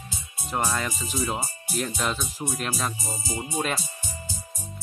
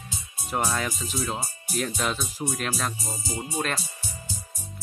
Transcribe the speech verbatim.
cho hai em sân xui đó. Thì hiện giờ sân xui thì em đang có bốn model.